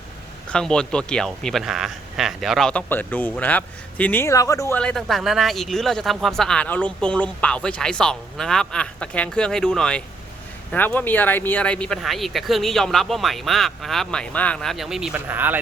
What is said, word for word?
ข้างบนตัวเกี่ยวมีปัญหาฮะเดี๋ยวเราต้องเปิดดูนะครับทีนี้เราก็ดูอะไรต่างๆนานาอีกหรือเราจะทำความสะอาดเอาลมปงลมเป่าไฟฉายส่องนะครับอ่ะตะแคงเครื่องให้ดูหน่อยนะครับว่ามีอะไรมีอะไรมีปัญหาอีกแต่เครื่องนี้ยอมรับว่าใหม่มากนะครับใหม่มากนะครับยังไม่มีปัญหาอะไร